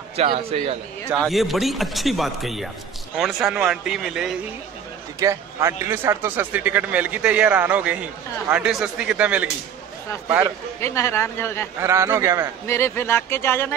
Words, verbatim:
चाह सही गल चाह ये बड़ी अच्छी बात कही आप। हुण सानू आंटी मिले ही ठीक है, आंटी नूं साडे तो सस्ती टिकट मिल गई ते हैरान हो गए ही आंटी सस्ती किद्दां मिल गई पर हैरान हो गया हैरान हो गया मैं मेरे इलाके च आ जाना